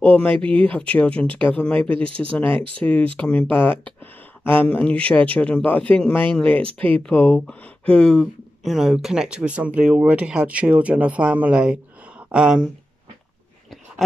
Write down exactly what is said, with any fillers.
or maybe you have children together. Maybe this is an ex who's coming back, um, and you share children. But I think mainly it's people who, you know, connected with somebody, already had children, a family. Um,